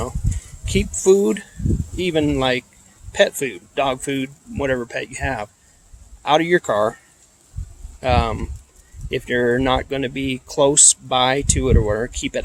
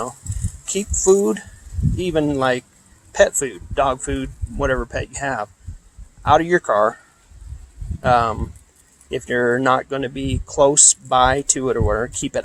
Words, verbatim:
know, keep food, even like pet food, dog food, whatever pet you have, out of your car. Um, if you're not going to be close by to it or whatever, keep it